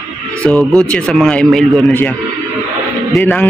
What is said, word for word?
So good siya sa mga M L gun na siya. Then ang